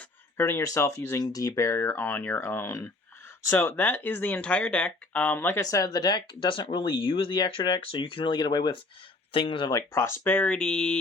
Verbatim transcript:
hurting yourself using D-Barrier on your own. So that is the entire deck. Um, like I said, the deck doesn't really use the extra deck, so you can really get away with things of like Prosperity,